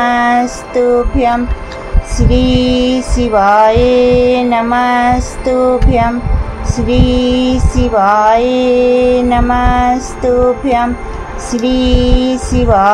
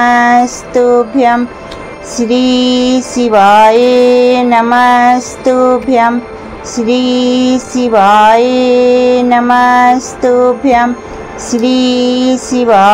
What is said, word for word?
नमस्तुभ्यं श्री शिवाय नमस्तुभ्यं श्री शिवाय नमस्तुभ्यं श्री शिवाय।